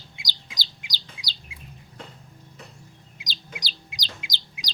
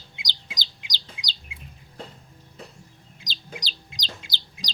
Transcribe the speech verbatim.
(no speech)